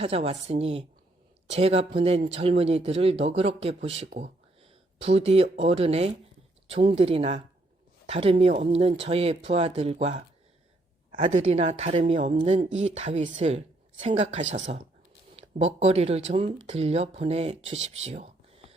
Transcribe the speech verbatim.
찾아왔으니 제가 보낸 젊은이들을 너그럽게 보시고 부디 어른의 종들이나 다름이 없는 저의 부하들과 아들이나 다름이 없는 이 다윗을 생각하셔서 먹거리를 좀 들려 보내주십시오.